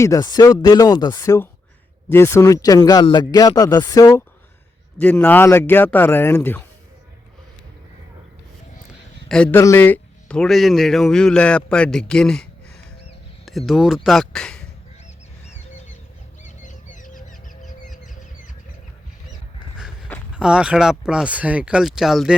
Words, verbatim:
ਦੱਸਿਓ, ਦਿਲੋਂ ਦੱਸਿਓ। ਜੇ ਤੁਹਾਨੂੰ ਚੰਗਾ ਲੱਗਿਆ ਤਾਂ ਦੱਸਿਓ, ਜੇ ਨਾ ਲੱਗਿਆ ਤਾਂ ਰਹਿਣ ਦਿਓ। ਇੱਧਰਲੇ ਥੋੜ੍ਹੇ ਜਿਹੇ ਨੇੜੋਂ ਵਿਊ ਲੈ ਆਪਾਂ ਡਿੱਗੇ ਨੇ ਤੇ ਦੂਰ ਤੱਕ ਆ ਖੜਾ ਆਪਣਾ ਸਾਈਕਲ। ਚੱਲਦੇ